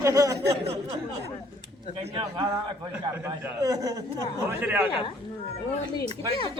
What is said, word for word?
ਕਈਆਂ ਸਾਰਾ ਖੁਸ਼ ਕਰਦਾ ਜਾ ਖੁਸ਼ ਰਿਹਾ ਕਰ ਉਹ ਨਹੀਂ